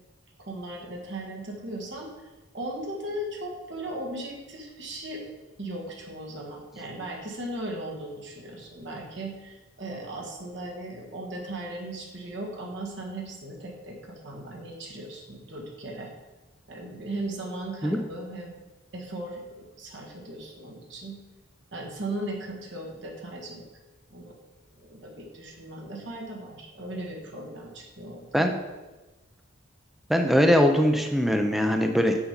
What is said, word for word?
konularda detaylara takılıyorsam onda da çok böyle objektif bir şey yok çoğu zaman. Yani belki sen öyle olduğunu düşünüyorsun. Belki e, aslında hani o detayların hiçbiri yok ama sen hepsini tek tek kafandan geçiriyorsun durduk yere. Yani hem zaman Hı hı. kaybı hem efor sarf ediyorsun onun için. Yani sana ne katıyor bu detaycılık? Onu da bir düşünmende fayda var. Öyle bir problem çıkıyor Ben ortaya. ben öyle olduğunu düşünmüyorum ya. Hani böyle